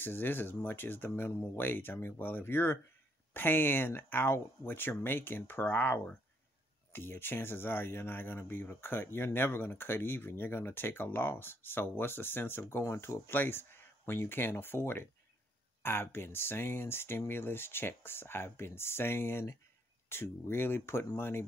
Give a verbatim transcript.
is as much as the minimum wage. I mean, well, if you're paying out what you're making per hour, the chances are you're not going to be able to cut. You're never going to cut even. You're going to take a loss. So what's the sense of going to a place when you can't afford it? I've been saying stimulus checks. I've been saying to really put money